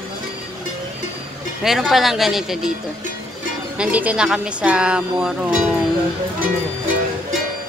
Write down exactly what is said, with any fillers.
Meron palang ganito dito. Nandito na kami sa Morong